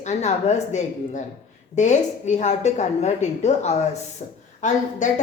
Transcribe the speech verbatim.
and hours they given. Days we have to convert into hours. And that